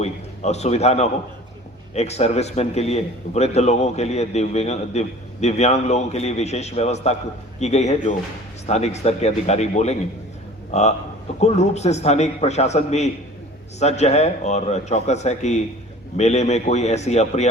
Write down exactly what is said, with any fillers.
कोई असुविधा न हो। एक सर्विसमैन के लिए, वृद्ध लोगों के लिए, दिव्यांग दिव, दिव्यांग लोगों के लिए विशेष व्यवस्था की गई है, जो स्थानिक स्तर के अधिकारी बोलेंगे। आ, तो कुल रूप से स्थानिक प्रशासन भी सज्ज है और चौकस है कि मेले में कोई ऐसी अप्रिय